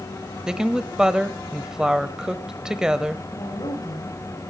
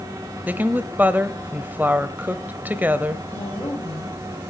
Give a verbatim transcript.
Thicken with butter and flour cooked together.